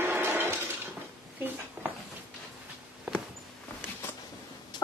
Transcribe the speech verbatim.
Sí.